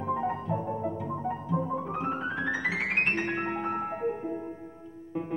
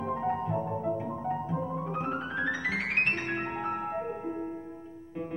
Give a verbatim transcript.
(no speech)